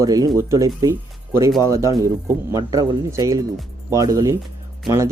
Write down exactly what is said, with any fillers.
அவர்களின் ஒத்துழைப்பை குறைவாக தான் இருக்கும். மற்றவர்களின் செயல்பாடுகளில் மனதில்